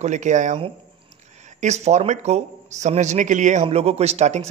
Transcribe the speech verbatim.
को लेके आया हूँ। इस फॉर्मेट को समझने के लिए हम लोगों को स्टार्टिंग